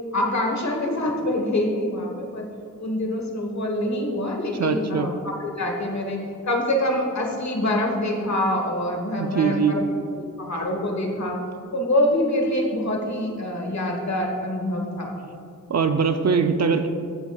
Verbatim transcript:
आकांक्षा के साथ मैं गई थी वहाँ पे, पर उन दिनों स्नोफॉल नहीं हुआ, अच्छा, लेकिन अ, अच्छा। वहाँ पे जाके मैंने कम से कम असली बर्फ देखा और जी, भर-भर जी। बर्फ पहाड़ों को देखा, तो वो भी मेरे लिए एक बहुत ही अ, यादगार अनुभव था। और बर्फ को इकट्ठा करके